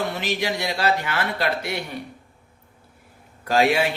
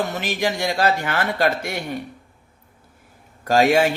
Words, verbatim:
मुनिजन जिनका ध्यान करते हैं। कयहि